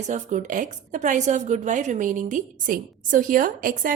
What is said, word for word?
of good x, the price of good y remaining the same. So here x